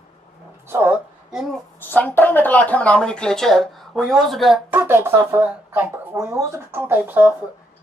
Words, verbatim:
So in central metal atom nomenclature, we used two types of uh, we used two types of